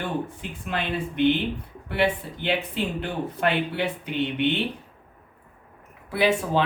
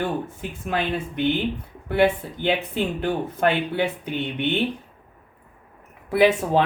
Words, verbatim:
into six minus b plus x into five plus three b plus one